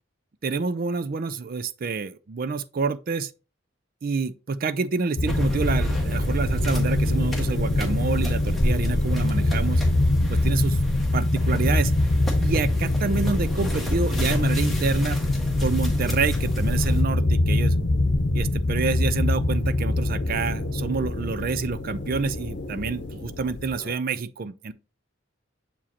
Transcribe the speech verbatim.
Tenemos buenos buenos, este, buenos cortes y, pues, cada quien tiene el estilo, como te digo, la a lo mejor la salsa habanera que hacemos nosotros, el guacamole y la tortilla de harina, cómo la manejamos, pues, tiene sus particularidades. Y acá también donde he competido ya de manera interna con Monterrey, que también es el norte y que ellos y, este, pero ellos ya se han dado cuenta que nosotros acá somos los los reyes y los campeones, y también justamente en la Ciudad de México, en